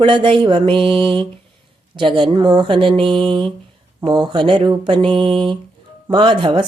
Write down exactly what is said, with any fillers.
కులదైవమే జగన్మోహననే మోహనరూపనే Madhava